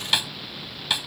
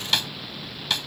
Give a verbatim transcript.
(no speech)